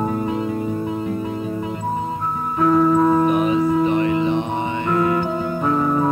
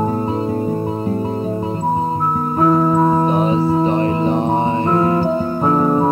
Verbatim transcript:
(no speech)